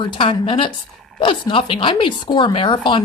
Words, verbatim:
for ten minutes. That's nothing. I may score a marathon